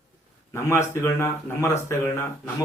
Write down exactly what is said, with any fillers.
ನಮ್ಮ ಆಸ್ತಿಗಳನ್ನ, ನಮ್ಮ ರಸ್ತೆಗಳನ್ನ, ನಮ್ಮ